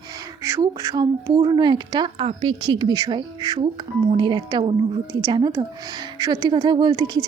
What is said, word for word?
সুখ সম্পূর্ণ একটা আপেক্ষিক বিষয়। সুখ মনের একটা অনুভূতি, জানো তো। সত্যি কথা বলতে কি